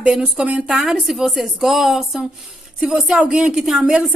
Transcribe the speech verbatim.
Nos comentários se vocês gostam, se você alguém aqui tem a mesma